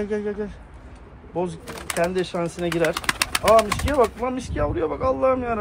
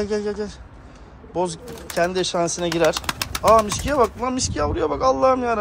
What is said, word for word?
Gel gel gel. Boz kendi eşhanesine girer. Aa miskiye bak lan, miski yavruya bak, Allah'ım ya.